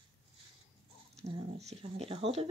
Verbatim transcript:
And then let's see if I can get a hold of it.